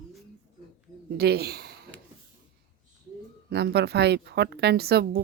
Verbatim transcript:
Day number five. What kinds of books